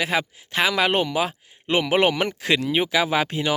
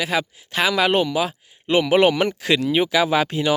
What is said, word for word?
นะครับถามว่าล่มบ่ล่มบ่ล่มมันขึ้นอยู่กับว่าพี่น้อง